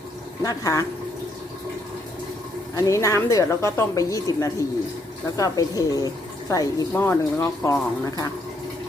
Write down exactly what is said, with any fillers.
นะคะอันนี้น้ำเดือดแล้วก็ต้มไปยี่สิบนาทีแล้วก็ไปเทใส่อีกหม้อหนึ่งแล้วก็กรองนะคะ